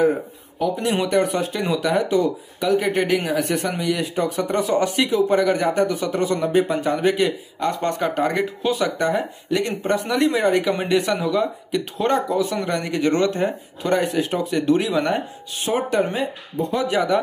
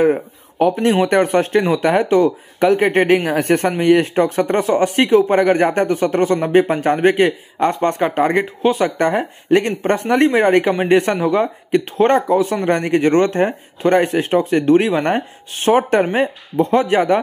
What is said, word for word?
Opening होता है और सस्टेन होता है, तो कल के ट्रेडिंग सेशन में ये स्टॉक सत्रह सौ अस्सी के ऊपर अगर जाता है तो सत्रह सौ नब्बे पंचानवे के आसपास का टारगेट हो सकता है। लेकिन पर्सनली मेरा रिकमेंडेशन होगा कि थोड़ा कॉशन रहने की जरूरत है, थोड़ा इस स्टॉक से दूरी बनाएं। शॉर्ट टर्म में बहुत ज्यादा